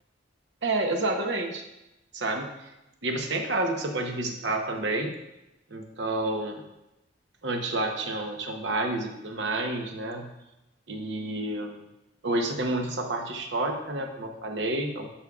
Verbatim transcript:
É, exatamente. Sabe? E você tem casa que você pode visitar também. Então, antes lá tinham, tinham bares e tudo mais, né? E hoje você tem muito essa parte histórica, né? Como eu falei, então